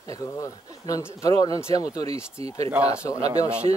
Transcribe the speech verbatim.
Ecco, non, però non siamo turisti per no, caso, no, l'abbiamo no, scelto